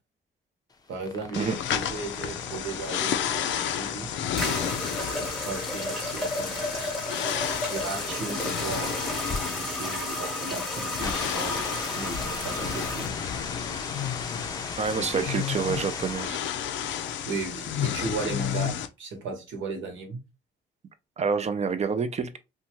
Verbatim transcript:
Bazen Hı hı. Türkiye'ye direkt hobilerle ilgili farklı ilişkiler. Ya açayım acaba Ah, io non so che diceva esattamente. Oui, où tu vois les mangas, je sais pas si tu vois les animes. Alors j'en ai regardé quelques